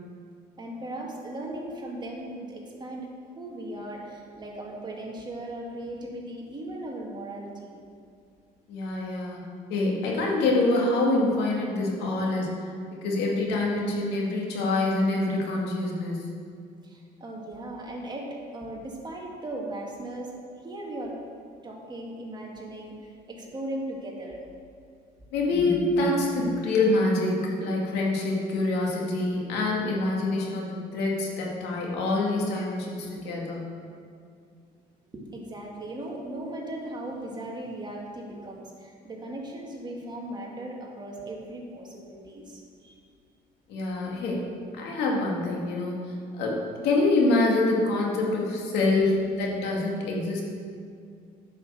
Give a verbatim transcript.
And perhaps learning from them could expand who we are, like our potential, our creativity, even our morality. Yeah, yeah. Hey, I can't get over how infinite this all is because every dimension, every choice, and every consciousness. Oh, yeah, and yet, uh, despite the vastness, here we are talking, imagining, exploring together. Maybe that's the real magic, like friendship, curiosity, and imagination are the threads that tie all these dimensions together. Exactly. You know, no matter how bizarre reality becomes, the connections we form matter across every possibilities. Yeah, hey, I have one thing, you know. Uh, can you imagine the concept of self that doesn't exist